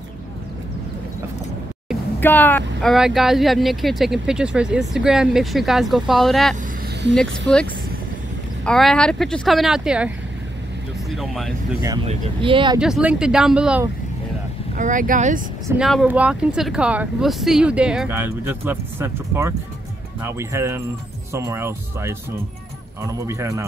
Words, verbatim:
God. All right, guys, we have Nick here taking pictures for his Instagram. Make sure you guys go follow that. Nick's Flicks. All right, how the pictures coming out there? You'll see it on my Instagram later. Yeah, I just linked it down below. Yeah. All right, guys. So now we're walking to the car. We'll see you there. Guys, we just left Central Park. Now we heading somewhere else, I assume. I don't know where we heading now.